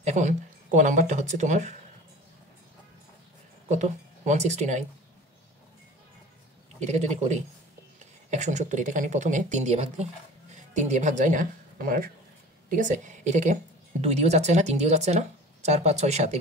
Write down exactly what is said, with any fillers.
এখন ক নাম্বারটা হচ্ছে তোমার কত ওয়ান সিক্সটি নাইন, এটাকে যদি করি একশো উনসত্তর, এটাকে আমি প্রথমে তিন দিয়ে ভাগ দিই, তিন দিয়ে ভাগ যায় না আমার, ঠিক আছে, এটাকে দুই দিয়েও যাচ্ছে না, তিন দিয়েও যাচ্ছে না, চার পাঁচ ছয় সাত